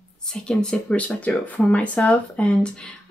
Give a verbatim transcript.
second zipper sweater for myself, and